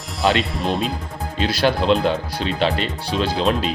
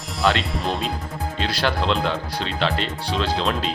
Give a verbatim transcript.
आरिफ मोमीन, इर्शाद हवलदार, श्री ताटे, सूरज गवंडी,